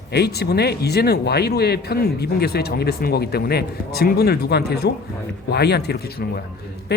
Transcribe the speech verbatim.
h분의 이제는 y로의 편 미분계수의 정의를 쓰는 거기 때문에 증분을 누구한테 줘? y한테 이렇게 주는 거야.